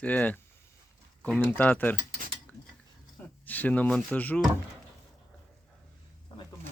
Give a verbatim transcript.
Це коментатор шиномонтажу.